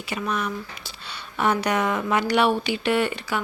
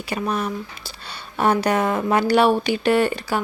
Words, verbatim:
சீக்கிரமாக அந்த மருந்துலாம் ஊற்றிட்டு இருக்காங்க.